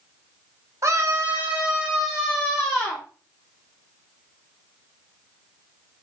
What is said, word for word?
(no speech)